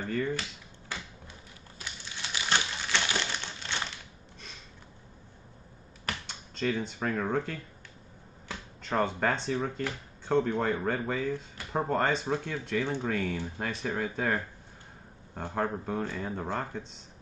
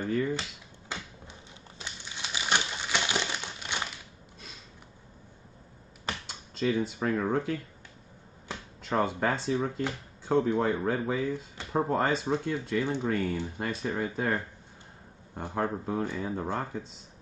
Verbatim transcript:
years. Jaden Springer, rookie. Charles Bassey, rookie. Kobe White, Red Wave. Purple Ice, rookie of Jalen Green. Nice hit right there. Uh, Harper Boone and the Rockets.